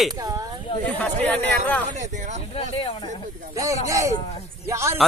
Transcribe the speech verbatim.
யாரு